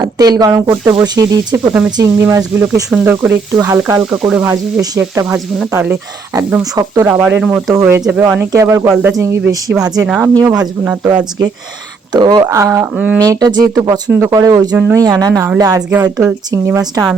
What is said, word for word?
আর তেল গরম করতে বসিয়ে দিয়েছি। প্রথমে চিংড়ি মাছগুলোকে সুন্দর করে একটু হালকা হালকা করে ভাজবো, বেশি একটা ভাজবো না, তাহলে একদম শক্ত রাবারের মতো হয়ে যাবে। অনেকে আবার গলদা চিংড়ি বেশি ভাজে না, আমিও ভাজবো না তো আজকে। তো মেয়েটা যেহেতু পছন্দ করে ওই জন্যই আনা, না হলে আজকে হয়তো চিংড়ি মাছটা আনা